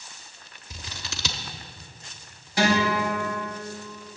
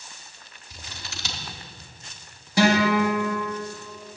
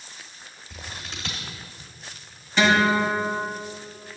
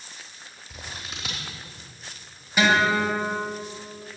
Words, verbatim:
(no speech)